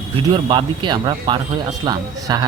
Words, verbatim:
ভিডিওর বাদিকে আমরা পার হয়ে আসলাম সাহা